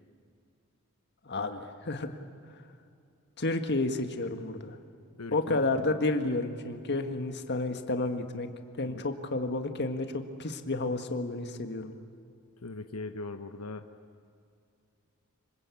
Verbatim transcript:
Abi. Türkiye'yi seçiyorum burada. O Türkiye. kadar da değil diyorum çünkü Hindistan'a istemem gitmek. Hem çok kalabalık hem de çok pis bir havası olduğunu hissediyorum. Türkiye diyor burada.